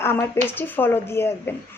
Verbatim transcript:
আমার পেজটি ফলো দিয়ে রাখবেন।